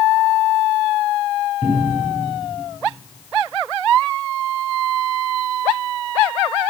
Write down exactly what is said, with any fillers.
(no speech)